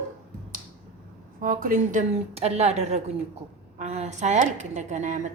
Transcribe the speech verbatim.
ፈዋክል እንደሚጠላ አደረጉኝ እኮ ሳያልቅ እንደገና ያመጣ